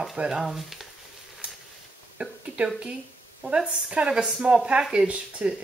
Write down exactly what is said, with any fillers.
But, um, okie dokie. Well, that's kind of a small package to